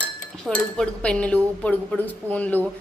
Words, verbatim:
పొడుగు పొడుగు పెన్నులు, పొడుగు పొడుగు స్పూన్లు,